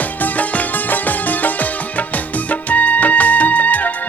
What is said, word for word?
(no speech)